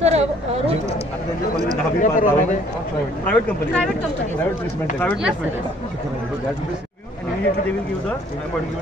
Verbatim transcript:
Private company private company private placement private placement and immediately they will give the appointment.